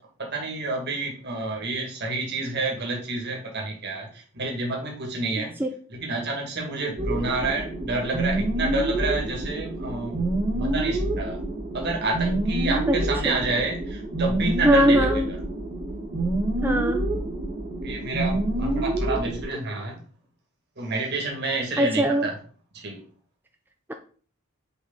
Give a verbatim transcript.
पता नहीं अभी अ, ये सही चीज़ है, गलत चीज़ है, पता नहीं क्या है। मेरे दिमाग में कुछ नहीं है। जी। लेकिन अचानक से मुझे रोना आ रहा है, डर लग रहा है, इतना डर लग रहा है जैसे अ, बता नहीं सकता। अगर आतंकी आपके सामने अच्छा। आ जाए, तब भी इतना डर हाँ, नहीं हाँ। लगेगा। हाँ। ये मेरा अ, थोड़ा खराब एक्सपीरियंस रहा है, तो मेडिटेशन मैं इसलिए नहीं अच्छा। करता। जी।